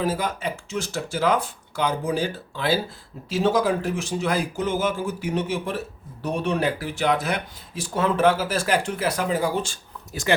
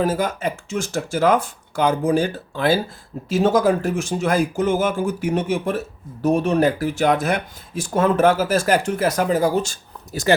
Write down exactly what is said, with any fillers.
बनेगा actual structure of carbonate ion. तीनों का कंट्रीब्यूशन जो है इक्वल होगा क्योंकि तीनों के ऊपर दो दो नेगेटिव चार्ज है। इसको हम ड्रा करते हैं, इसका एक्चुअल कैसा बनेगा कुछ, इसका